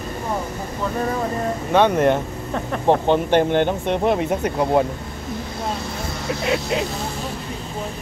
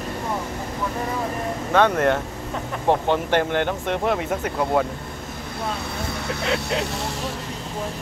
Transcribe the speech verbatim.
หกคนเลยนะวันนี้นั่นเลยบอกคนเต็มเลยต้องซื้อเพิ่มอีกสักสิบขบวน